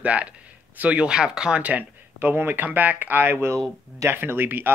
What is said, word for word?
that. So you'll have content. But when we come back, I will definitely be